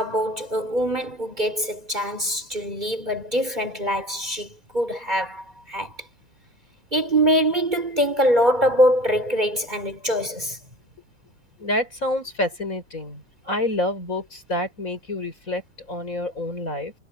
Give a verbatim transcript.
About a woman who gets a chance to live a different life she could have had. It made me to think a lot about regrets and choices. That sounds fascinating. I love books that make you reflect on your own life.